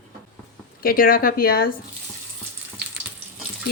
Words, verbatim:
কেটে রাখা পেঁয়াজ